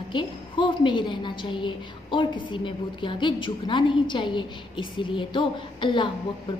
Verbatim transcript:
के खौफ में ही रहना चाहिए और किसी मबूद के आगे झुकना नहीं चाहिए। इसीलिए तो अल्लाह अकबर